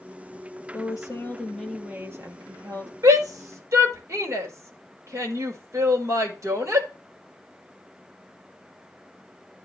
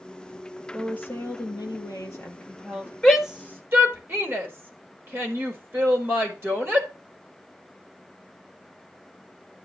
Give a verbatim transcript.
Though assailed in many ways and compelled, Mister Penis, can you fill my donut?